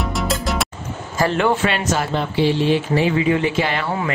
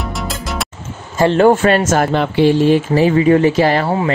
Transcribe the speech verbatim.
Hello friends, आज मैं आपके लिए एक नई वीडियो लेके आया हूँ।